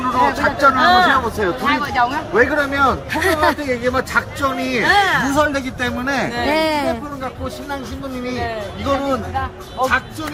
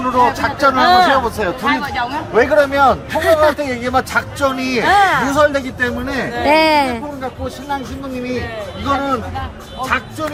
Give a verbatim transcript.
작전을 응. 세워보세요. 둘이, 왜 그러면 형님한테 얘기하면 작전이 응. 누설되기 때문에 네. 휴대폰을 갖고 신랑 신부님이 네. 이거는 작전